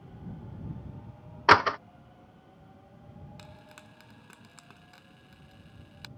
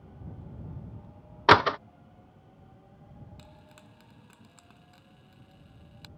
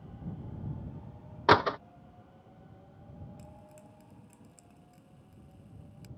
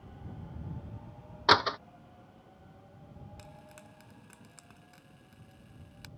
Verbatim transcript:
(no speech)